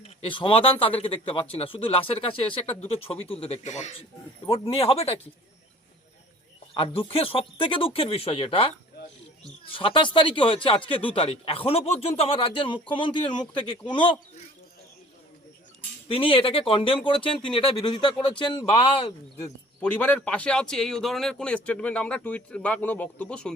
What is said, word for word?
এই সমাধান তাদেরকে দেখতে পাচ্ছি না, শুধু লাশের কাছে এসে একটা দুটো ছবি তুলতে দেখতে পাচ্ছি। ভোট নিয়ে হবেটা কি? আর দুঃখের সব থেকে দুঃখের বিষয় যেটা সাতাশ তারিখে হয়েছে, আজকে দু তারিখ, এখনো পর্যন্ত আমার রাজ্যের মুখ্যমন্ত্রীর মুখ থেকে কোনো, তিনি এটাকে কন্ডেম করেছেন, তিনি এটা বিরোধিতা করেছেন বা পরিবারের পাশে আছে এই ধরনের কোনো স্টেটমেন্ট আমরা টুইট বা কোনো বক্তব্য শুনতে